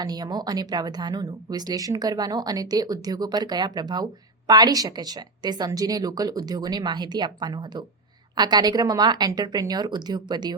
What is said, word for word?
નિયમો અને પ્રાવધાનોનું વિશ્લેષણ કરવાનો અને તે ઉદ્યોગો પર કયા પ્રભાવ પાડી શકે છે તે સમજીને લોકલ ઉદ્યોગોને માહિતી આપવાનો હતો. આ કાર્યક્રમમાં એન્ટરપ્રેન્યોર ઉદ્યોગપતિઓ,